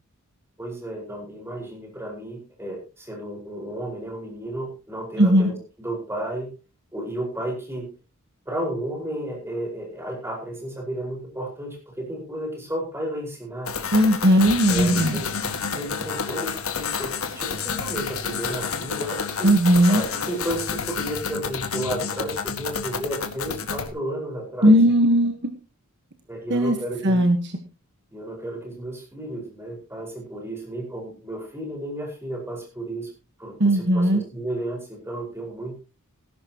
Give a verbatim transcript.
Pois é, então imagine pra mim, eh, sendo um um homem, né, um menino, não tendo a Uhum. presença do pai, o e o pai que pra um homem, eh eh eh, a a presença dele é muito importante, porque tem coisa que só o pai vai ensinar. Eh, Uhum. sempre sempre são dois tipos tipo pensamento, a primeira filha e Uhum. ah, tem coisas que poderia ter aprendido lá atrás, que eu vim aprender há três, quatro anos atrás. Hum, Né, e eu não quero que interessante. e eu não quero que os meus filhos, né, passem por isso, nem como meu filho, nem minha filha passe por isso, por por situações Uhum. semelhantes, então eu tenho muito